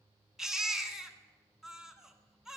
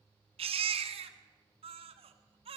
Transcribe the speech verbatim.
(no speech)